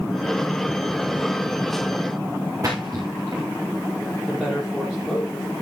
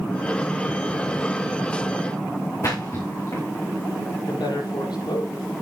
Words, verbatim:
The better for us both.